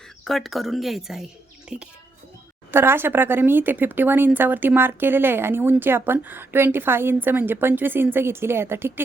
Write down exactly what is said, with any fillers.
Cut करून घ्यायचा आहे. ठीक आहे. तर अशा प्रकारे मी ते फिफ्टी वन इंचावरती मार्क केलेले आहे आणि उंची आपण ट्वेंटी फाय इंच म्हणजे पंचवीस इंच घेतलेली आहे. आता ठीक